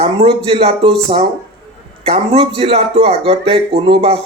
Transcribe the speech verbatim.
কামৰূপ জিলাটো চাওঁ, কামৰূপ জিলাটো আগতে কোনোবা